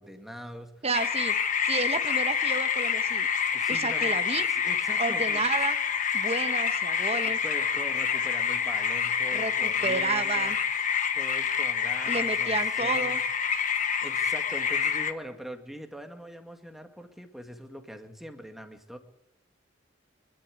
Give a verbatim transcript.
ordenados. Claro, sí, sí, es la primera vez que yo voy a Colombia, sí. sí o sea, que la vi exacto. ordenada, buena, hacia goles. Todo, todo recuperando el balón, todo. Recuperaban. Todos con ganas. Le metían todo. todo. Exacto, entonces yo dije, bueno, pero yo dije, todavía no me voy a emocionar porque pues eso es lo que hacen siempre en Amistad.